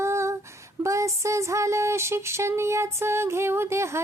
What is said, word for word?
बस झालं शिक्षण याचं घेऊ दे